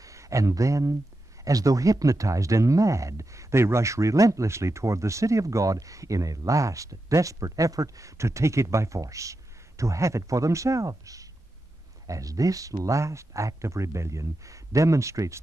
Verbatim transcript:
And then, as though hypnotized and mad, they rush relentlessly toward the city of God in a last desperate effort to take it by force, to have it for themselves. As this last act of rebellion demonstrates